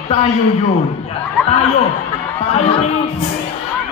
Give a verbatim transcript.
Tayo yun. Tayo. Tayo means